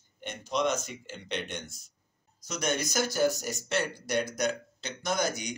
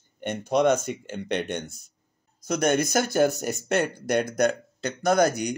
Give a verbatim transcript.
and thoracic impedance. So the researchers expect that the technology